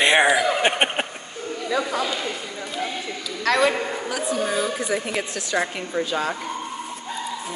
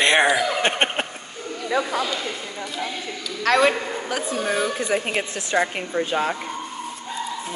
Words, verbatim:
There. No competition, no competition. I would, let's move because I think it's distracting for Jacques.